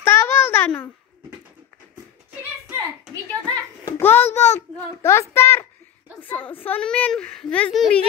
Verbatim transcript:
Tavaldanı. Videoda gol bol. Dostlar, sonымен біздің